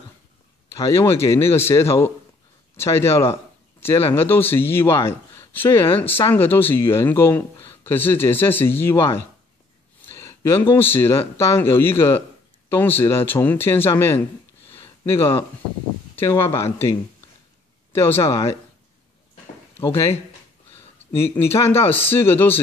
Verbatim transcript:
还因为给那个舌头拆掉了。这两个都是意外，虽然三个都是员工，可是这些是意外。员工死了，当有一个东西呢从天上面那个天花板顶掉下来 ，OK， 你你看到四个都是。